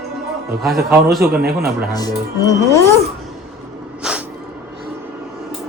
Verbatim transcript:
ખાસ ખાવાનું ઓછું કરી નાખું ને આપણે સાંજે.